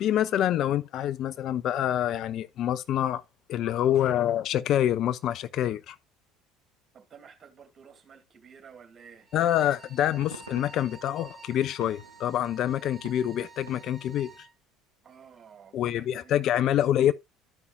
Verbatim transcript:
في مثلًا لو أنت عايز مثلًا بقى يعني مصنع اللي هو شكاير، مصنع شكاير. طب ده محتاج برضو راس مال كبيرة ولا ايه؟ ده ده بُص المَكَن بتاعه كبير شوية، طبعًا ده مَكَن كبير وبيحتاج مكان كبير. اه طب وبيحتاج عمالة قليلة.